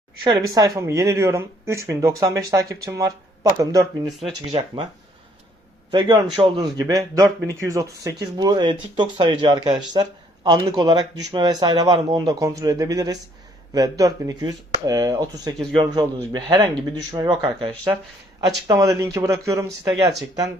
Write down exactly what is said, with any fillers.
Şöyle bir sayfamı yeniliyorum. üç bin doksan beş takipçim var. Bakalım dört binin üstüne çıkacak mı? Ve görmüş olduğunuz gibi dört bin iki yüz otuz sekiz bu e, TikTok sayıcı arkadaşlar. Anlık olarak düşme vesaire var mı onu da kontrol edebiliriz. Ve dört bin iki yüz otuz sekiz görmüş olduğunuz gibi herhangi bir düşme yok arkadaşlar. Açıklamada linki bırakıyorum. Site gerçekten